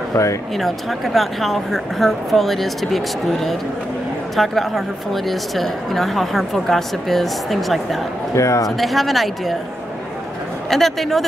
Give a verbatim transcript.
Right. You know, talk about how hurtful it is to be excluded. Talk about how hurtful it is to, you know, how harmful gossip is, things like that. Yeah. So they have an idea. And that they know that